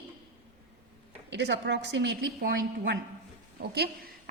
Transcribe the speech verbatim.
It is approximately zero point one. Okay.